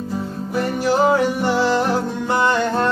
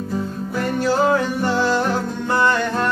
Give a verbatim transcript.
When you're in love, my house.